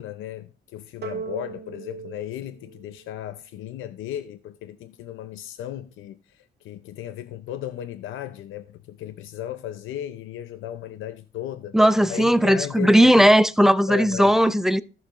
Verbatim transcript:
né, que o filme aborda, por exemplo, né, ele ter que deixar a filhinha dele, porque ele tem que ir numa missão que, que, que tem a ver com toda a humanidade, né, porque o que ele precisava fazer iria ajudar a humanidade toda. Nossa, Aí sim, ele para vai, descobrir, né? Tipo, novos aham, horizontes. Ele